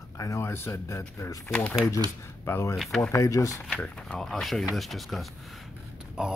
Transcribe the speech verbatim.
I know I said that there's four pages. By the way, four pages. Here, I'll, I'll show you this just because